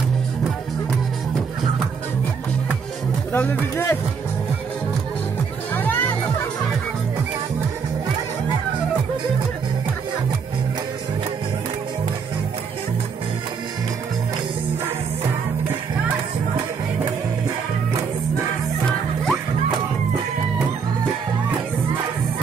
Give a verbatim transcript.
Madame le budget.